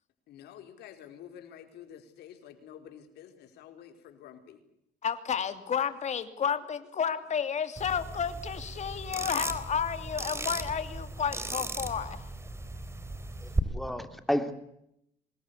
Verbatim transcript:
No, you guys are moving right through this stage like nobody's business. I'll wait for Grumpy. Okay, Grumpy, Grumpy, Grumpy, it's so good to see you. How are you, and what are you grateful for? Well, I